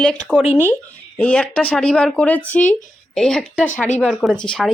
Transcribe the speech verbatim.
Select করিনি, এই একটা শাড়ি বার করেছি, এই একটা শাড়ি বার করেছি। শাড়ি